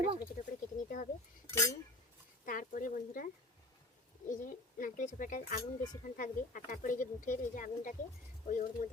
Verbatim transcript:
ছোটো ছোটো করে কেটে নিতে হবে। তারপরে বন্ধুরা এই যে নারকেলের ছোপড়াটা আগুন বেশিক্ষণ থাকবে, আর তারপরে এই যে বুটের এই যে আগুনটাকে ওই ওর মধ্যে